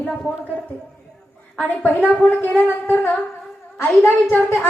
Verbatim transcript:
तिला फोन करते आणि पहिला फोन केल्यानंतर ना आईला विचारते,